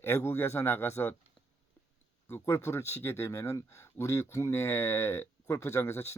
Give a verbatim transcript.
애국에서 나가서 그 골프를 치게 되면은 우리 국내 골프장에서